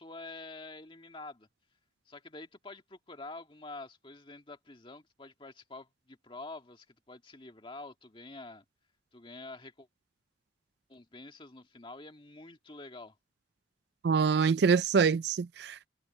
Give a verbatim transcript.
tu é eliminado. Só que daí tu pode procurar algumas coisas dentro da prisão, que tu pode participar de provas, que tu pode se livrar, ou tu ganha, tu ganha recompensas no final, e é muito legal. Ah, interessante.